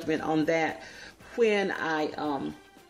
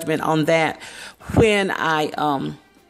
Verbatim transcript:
on that when I um